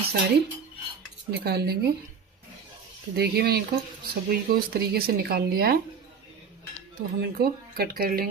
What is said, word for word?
सारी निकाल लेंगे। तो देखिए मैंने इनको सभी को इस तरीके से निकाल लिया है। तो हम इनको कट कर लेंगे।